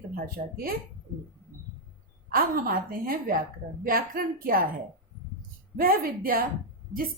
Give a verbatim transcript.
भाषा के रूप में। अब हम आते हैं व्याकरण। व्याकरण क्या है? वह विद्या जिस